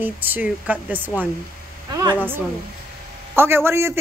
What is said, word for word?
need to cut this one. The last one. Okay, what do you think?